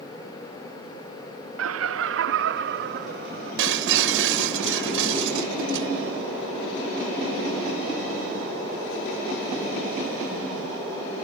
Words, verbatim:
(no speech)